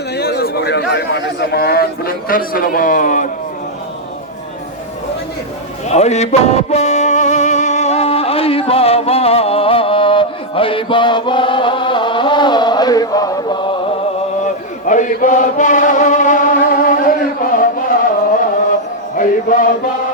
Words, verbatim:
आई बाबा आई बाबा आई बाबा आई बाबा आई बाबा आई बाबा आई बाबा